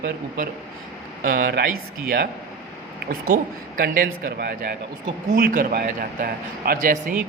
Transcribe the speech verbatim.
पर ऊपर राइस किया उसको कंडेंस करवाया जाएगा, उसको कूल करवाया जाता है। और जैसे ही